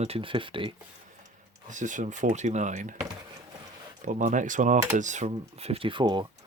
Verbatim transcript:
nineteen fifty. This is from forty-nine. But my next one after is from fifty-four.